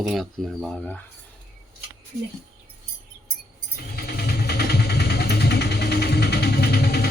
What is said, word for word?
Odun yaptım abi. Ne?